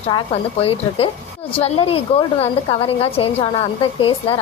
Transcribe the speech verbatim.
Track வந்து போயிட்டுருக்கு. Jewellery gold வந்து கவரிங்காக சேஞ்ச் ஆன அந்த கேஸில்